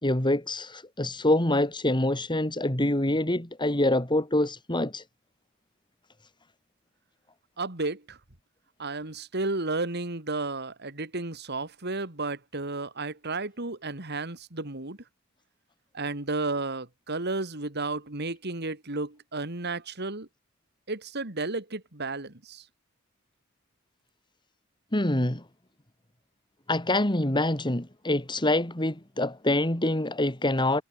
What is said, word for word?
evokes so much emotions. Do you edit uh, your photos much? A bit. I am still learning the editing software, but uh, I try to enhance the mood and the colors without making it look unnatural. It's a delicate balance. Hmm, I can imagine. It's like with a painting, you cannot